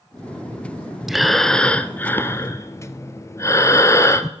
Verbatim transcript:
(no speech)